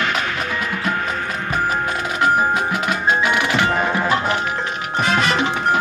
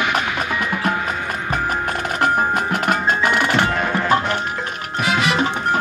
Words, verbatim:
(no speech)